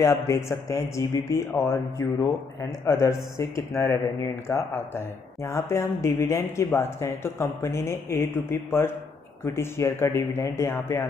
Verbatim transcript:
आप देख सकते हैं जीबीपी और यूरो एंड अदर्स से कितना रेवेन्यू इनका आता है। यहाँ पे हम डिविडेंड की बात करें तो कंपनी ने एट रुपी पर इक्विटी शेयर का डिविडेंड यहाँ पे